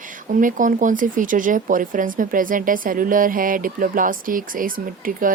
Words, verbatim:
उनमें कौन कौन से फीचर जो है पोरिफेरेंस में प्रेजेंट है, सेलुलर है, डिप्लोब्लास्टिक्स, एसिमेट्रिकल,